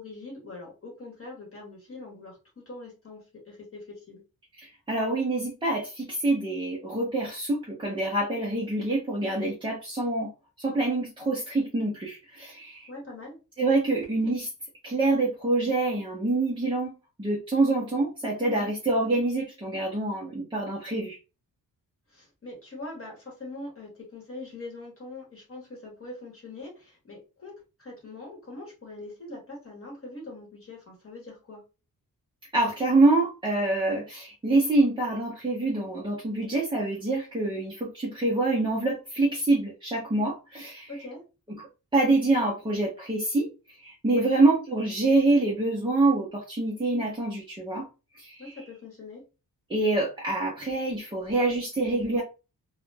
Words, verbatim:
rigide ou alors au contraire de perdre le fil en vouloir tout le temps rester en fle rester flexible? Alors oui, n'hésite pas à te fixer des repères souples comme des rappels réguliers pour garder le cap sans, sans planning trop strict non plus. Ouais, pas mal. C'est vrai qu'une liste claire des projets et un mini bilan de temps en temps, ça t'aide à rester organisé tout en gardant hein, une part d'imprévu. Mais tu vois, bah, forcément, heu, tes conseils, je les entends et je pense que ça pourrait fonctionner. Mais concrètement, comment je pourrais laisser de la place à l'imprévu dans mon budget? Enfin, ça veut dire quoi? Alors clairement, heu, laisser une part d'imprévu dans dans ton budget, ça veut dire qu'il faut que tu prévois une enveloppe flexible chaque mois. OK, Donc pas dédiée à un projet précis, mais ouais. vraiment pour gérer les besoins ou opportunités inattendues, tu vois? Ouais, ça peut fonctionner. Et heu, après il faut réajuster régulièrement